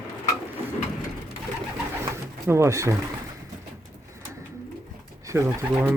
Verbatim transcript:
No właśnie. Siedzą tu gołębie.